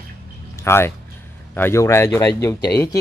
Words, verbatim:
Rồi rồi vô ra vô đây vô chỉ chiếc